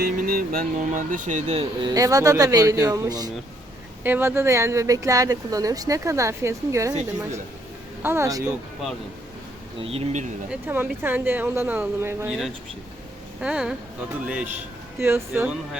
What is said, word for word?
Deyimini ben normalde şeyde e, Eva'da da veriliyormuş. Eva'da da yani bebekler de kullanıyormuş. Ne kadar fiyatını göremedim. sekiz lira. Al aşkım. Yok pardon. yirmi bir lira. E, tamam bir tane de ondan alalım Eva'ya. İğrenç bir şey. Ha. Tadı leş. Diyorsun. Eva'nın